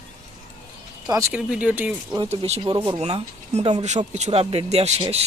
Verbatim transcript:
তো আজকের ভিডিওটি হয়তো বেশি বড় করব না, মোটামুটি সব কিছুর আপডেট দেওয়া শেষ।